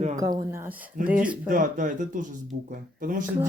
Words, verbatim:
бука да. у нас. Ну, ди... Да, да, это тоже с бука. Потому что